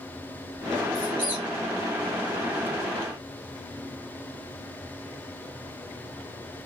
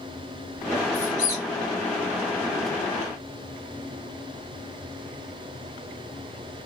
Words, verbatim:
(no speech)